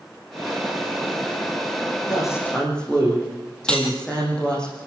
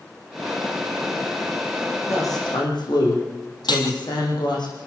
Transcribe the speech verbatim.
Thus I flew till the sand glass